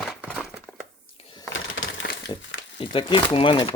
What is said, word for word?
І таких у мене